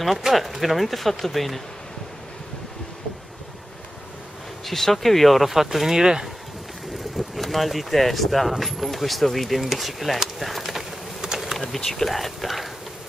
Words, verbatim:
Mappa è veramente fatto bene. Ci so che vi avrò fatto venire il mal di testa con questo video in bicicletta. La bicicletta.